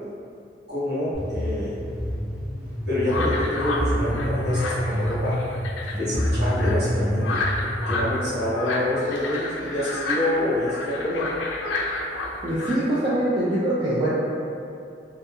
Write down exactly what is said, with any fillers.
como, eh, pero ya creo, creo que es una, una de esas como ropa desechable, básicamente, que no me estaba dando y ya se estiró y se quedó bien. Y sí, justamente, yo creo que, bueno,